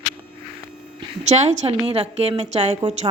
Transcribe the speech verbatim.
चाय छलनी रख के मैं चाय को छान